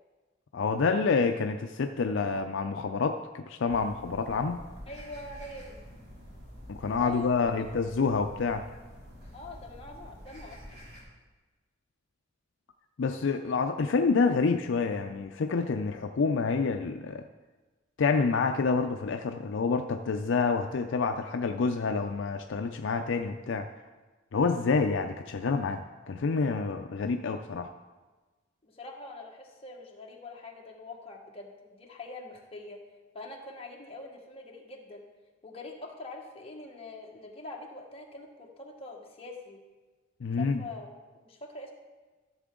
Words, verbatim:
هو ده اللي كانت الست اللي مع المخابرات، كانت بتشتغل مع المخابرات العامة، ايوه هي دي. وكانوا قعدوا بقى يبتزوها وبتاع. اه ده من اعظم افلامها اصلا. بس الع- الفيلم ده غريب شوية، يعني فكرة إن الحكومة هي ال- تعمل معاها كده برضه في الآخر، اللي هو برضه تبتزها وهتبعت الحاجة لجوزها لو ما اشتغلتش معاها تاني وبتاع. اللي هو إزاي يعني كانت شغالة معاه؟ كان فيلم غريب أوي بصراحة. بصراحة أنا بحس مش غريب ولا حاجة، ده الواقع بجد، دي الحقيقة المخفية. فأنا كان عاجبني قوي إن الفيلم جريء جدا. وجريء أكتر، عارف في إيه؟ إن نبيلة عبيد وقتها كانت مرتبطة بسياسي. مش امم. عارفة، مش فاكرة اسمه.